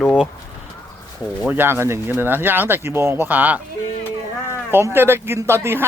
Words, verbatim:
ดูโหย่างกันอย่างนี้เลยนะย่างตั้งแต่กี่โมงพ่อค้าตีห้าผมจะได้กินตอนตีห้า